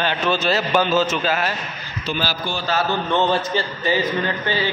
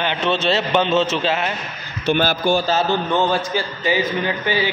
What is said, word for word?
Metro जो है बंद हो चुका है। तो मैं आपको बता दूं नौ बज के तेईस मिनट पे एक